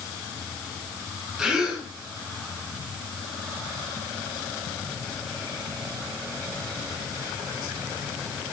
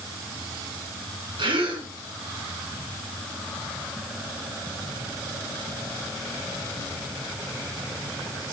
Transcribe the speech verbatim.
(no speech)